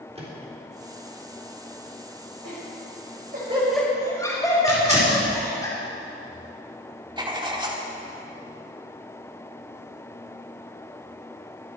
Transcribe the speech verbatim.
(no speech)